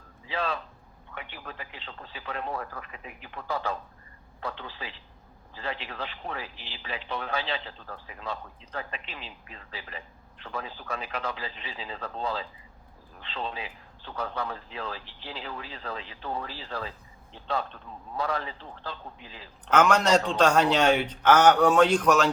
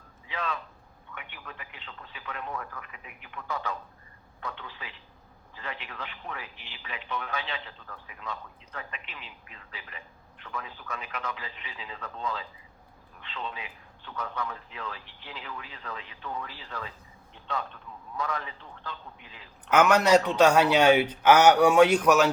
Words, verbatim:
Я хотів би таки, щоб після перемоги трошки тих депутатів потрусить, взяти їх за шкури і, блядь, повиганять оттуда всіх нахуй. І дати таким їм пізди, блядь, щоб вони, сука, ніколи, блядь, в житті не забували, що вони, сука, з нами зробили. І деньги урізали, і то урізали. І так, тут моральний дух так убили. А мене тут ганяють, а моїх волонтерів